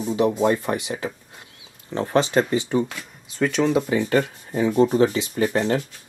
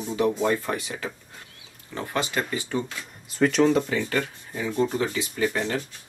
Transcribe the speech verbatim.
do the Wi-Fi setup. Now first step is to switch on the printer and go to the display panel.